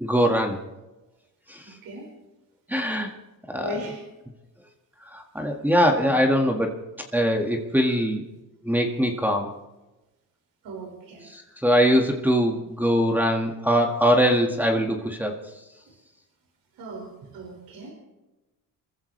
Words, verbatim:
Go run. Okay. Uh, Why? I don't- yeah, yeah, I don't know, but uh, it will make me calm. Okay. So I used to go run, or or else I will do push-ups. Oh, okay.